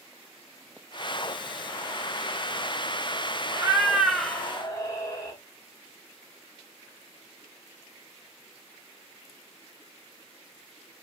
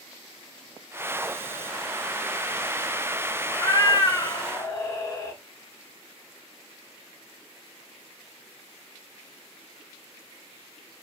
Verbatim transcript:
(no speech)